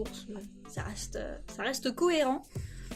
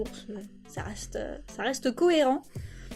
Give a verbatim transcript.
ça reste, ça reste cohérent.